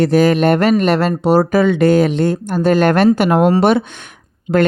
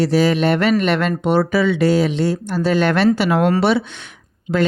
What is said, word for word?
ಇದೆ eleven eleven portal day ಅಲ್ಲಿ ಅಂದರೆ ಲೆವೆಂತ್ ನವಂಬರ್